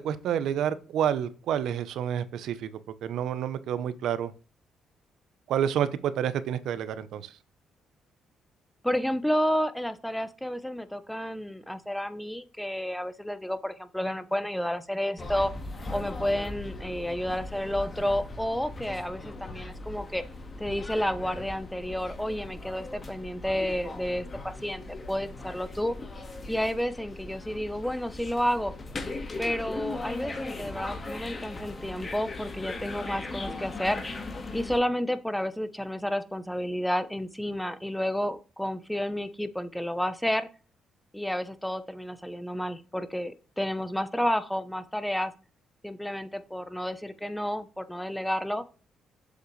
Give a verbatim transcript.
cuesta delegar, ¿cuál cuáles son en específico? Porque no no me quedó muy claro, ¿cuáles son el tipo de tareas que tienes que delegar entonces? Por ejemplo, en las tareas que a veces me tocan hacer a mí, que a veces les digo, por ejemplo, que me pueden ayudar a hacer esto, o me pueden, eh, ayudar a hacer el otro, o que a veces también es como que te dice la guardia anterior: "Oye, me quedó este pendiente de este paciente, ¿puedes hacerlo tú?". Y hay veces en que yo sí digo: "Bueno, sí lo hago", pero hay veces en que de verdad no me alcanza el tiempo porque ya tengo más cosas que hacer, y solamente por a veces echarme esa responsabilidad encima, y luego confío en mi equipo en que lo va a hacer, y a veces todo termina saliendo mal, porque tenemos más trabajo, más tareas, simplemente por no decir que no, por no delegarlo,